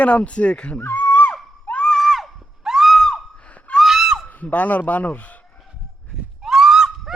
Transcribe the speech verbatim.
নামছে এখানে বানর বানর